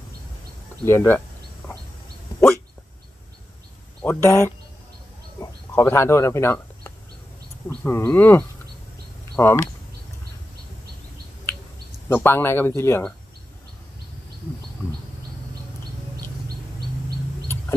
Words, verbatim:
เรียนด้วยอุ้ยอดแดกขอประทานโทษนะพี่น้องหืมหอมขนมปังในก็เป็นสีเหลือง